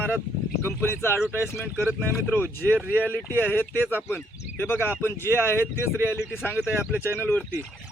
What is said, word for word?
कंपनीचा ॲडव्हर्टाइजमेंट करत नाही मित्र, जे रियालिटी आहे तेच आपण, हे बघा आपण जे आहे तेच रियालिटी सांगत आहे आपल्या चॅनलवरती।